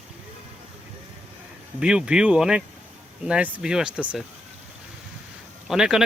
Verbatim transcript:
view view অনেক nice view আসতেছে, অনেক অনেক